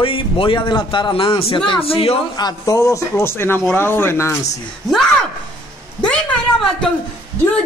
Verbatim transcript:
Hoy voy a delatar a Nancy. No, atención no. A todos los enamorados de Nancy. ¡No! Dime, Roberto.